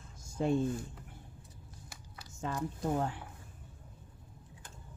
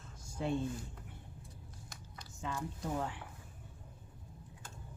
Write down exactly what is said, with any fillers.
สี่สามตัว